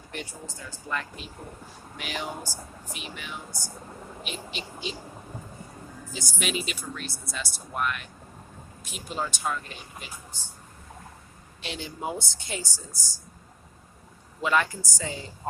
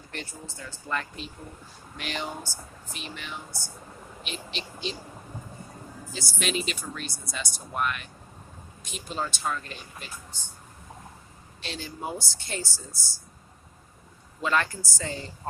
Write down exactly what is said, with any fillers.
individuals. There's black people, males, females. It, it, it, it's many different reasons as to why people are targeted individuals. And in most cases, what I can say